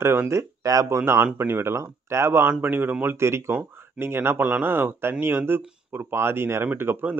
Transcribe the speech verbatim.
மோட்டரை வந்து டேப் வந்து ஆன் பண்ணி விடலாம். டேப் ஆன் பண்ணி விடும்போது தெரிக்கும். நீங்கள் என்ன பண்ணலான்னா தண்ணியை வந்து ஒரு பாதி நிரம்பிட்டுக்கப்புறம் இந்த